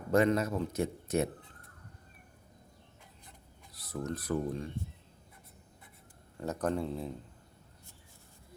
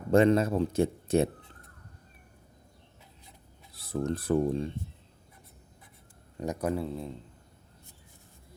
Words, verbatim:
เบิ้ลนะครับผมเจ็ดเจ็ดศูนย์ศูนย์แล้วก็หนึ่งหนึ่ง